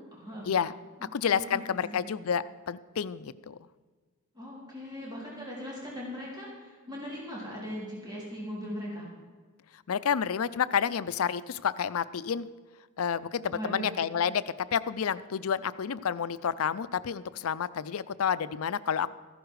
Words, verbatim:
Iya, aku jelaskan ke mereka juga, penting gitu. Mereka menerima, cuma kadang yang besar itu suka kayak matiin, eee, mungkin teman-temannya kayak Waduh. ngeledek ya, tapi aku bilang, "Tujuan aku ini bukan monitor kamu, tapi untuk keselamatan. Jadi aku tahu ada di mana kalau ak"